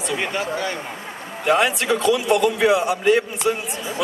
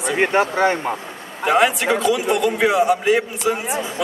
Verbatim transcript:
Der einzige Grund, warum wir am Leben sind